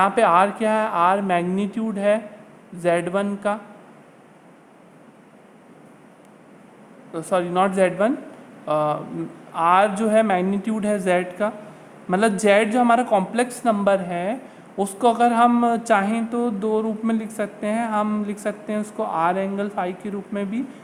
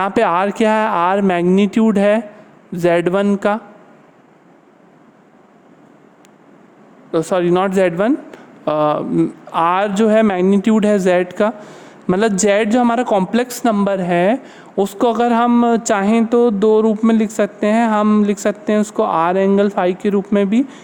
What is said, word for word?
यहाँ पे आर क्या है, आर मैग्नीट्यूड है जेड वन का, sorry not Z one, are जो है मैग्नीट्यूड है जेड का, मतलब जेड जो हमारा कॉम्प्लेक्स नंबर है उसको अगर हम चाहें तो दो रूप में लिख सकते हैं, हम लिख सकते हैं उसको आर एंगल फाई के रूप में भी,